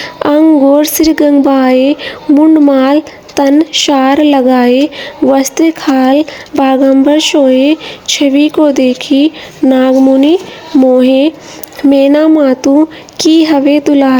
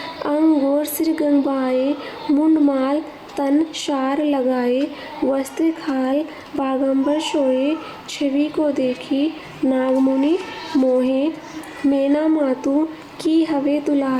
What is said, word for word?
अंगोर श्रीगंगबाए मुंडमाल तन शार लगाए वस्त्र खाल बागंबर सोए छवि को देखी नागमुनि मोहे। मैना मातु की हवे दुलारी